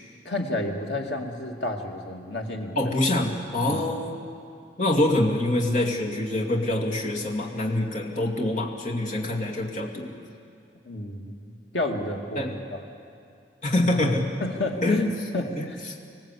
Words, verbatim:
看起来也不太像是大学生那些女哦，不生。像哦。我想说，可能因为是在学区，所以会比较多学生嘛，男女可能都多嘛，所以女生看起来就比较多。嗯，钓鱼的我不知但 道。